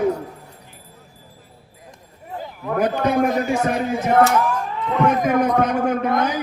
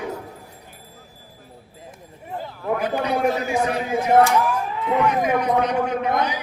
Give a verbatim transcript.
మొట్టమొదటిసారి పార్టీలో పాల్గొంటున్నాయి.